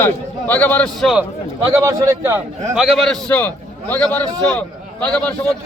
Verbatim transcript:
বাঘা বারোশো বাঘা বারোশো একটা বাঘা বারোশো বাঘা বারোশো বাঘা বারোশো